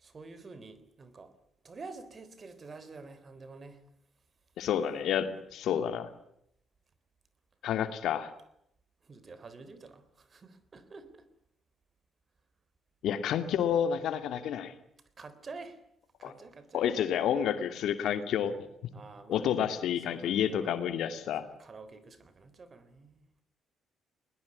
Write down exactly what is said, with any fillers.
そういうふうになんかとりあえず手つけるって大事だよね、なんでもね。そうだね。いや、そうだな。管楽器か。ちょっとや始めてみたら。いや、環境なかなかなくない？買っちゃえ買っちゃえ買っちゃおえ。え、違う違う、音楽する環境、ああまあ音出していい環境、家とか無理だしさ。カラオケ行くしかなくなっちゃうからね。